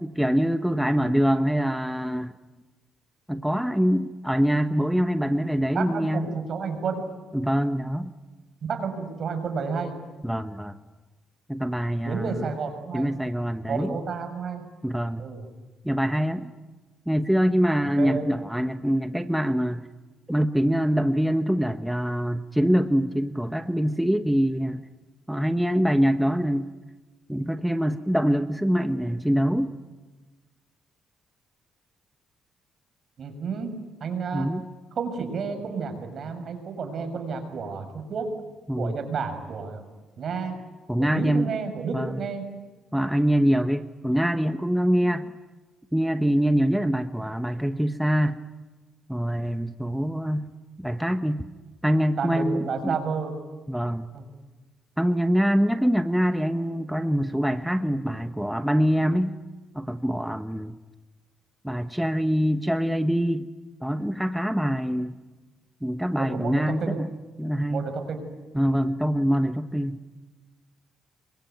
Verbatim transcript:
kiểu như cô gái mở đường hay là à, có anh ở nhà bố em hay bật mấy bài đấy Bác nên ăn nghe. một chú chó hành quân. Vâng đó. Bác đóng một chú chó hành quân bài hay. Vâng vâng. Cái còn bài Tiến về Sài Gòn cũng Tiến về hay. Sài Gòn đấy. Có số ta cũng hay. Vâng. Ừ. Nhiều bài hay á. Ngày xưa khi mà nhạc đỏ nhạc nhạc cách mạng mà mang tính uh, động viên thúc đẩy uh, chiến lược chiến của các binh sĩ thì uh, họ hay nghe những bài nhạc đó là có thêm một động lực, sức mạnh để chiến đấu. Uh-huh. Anh uh, ừ. không chỉ nghe quân nhạc Việt Nam, anh cũng còn nghe quân nhạc của Trung Quốc, ừ. của Nhật Bản, của Nga. Của Nga thì em nghe, của Đức vâng. cũng nghe. Và anh nghe nhiều cái của Nga thì em cũng nghe. Nghe thì nghe nhiều nhất là bài của bài Katyusha, rồi một số bài khác như anh nghe không anh vâng anh nhạc Nga, nhắc cái nhạc Nga thì anh có một số bài khác như bài của Bunny M ấy, hoặc là bỏ um, bài Cherry Cherry Lady, đó cũng khá khá bài, các bài của Nga rất là, rất là hay. Modern Talking. À, vâng, Modern Talking.